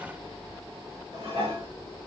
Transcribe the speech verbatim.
(no speech)